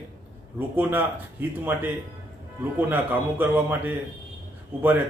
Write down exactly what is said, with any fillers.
લોકોના હિત માટે, લોકોના કામો કરવા માટે ઊભા રહ્યા.